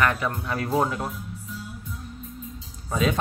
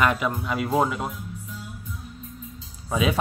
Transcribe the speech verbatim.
hai trăm hai mươi vôn đấy các bác. Và để